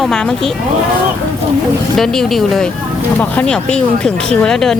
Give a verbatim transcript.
มาเมื่อกี้โดนดิวดิวเลยบอกข้าวเหนียวปิ้งถึงคิวแล้วเดิน